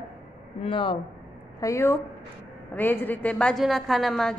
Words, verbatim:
નવ થયું। હવે એ જ રીતે બાજુના ખાનામાં